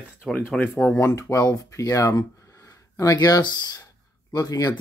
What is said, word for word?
twenty twenty-four, one twelve p m And I guess looking at